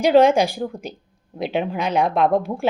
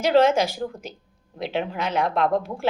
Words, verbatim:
माझ्या डोळ्यात अश्रू होते. वेटर म्हणाला, बाबा भूक